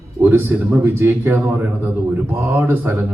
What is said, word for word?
ഒരു സിനിമ വിജയിക്കുക എന്ന് പറയുന്നത് അത് ഒരുപാട് സ്ഥലങ്ങൾ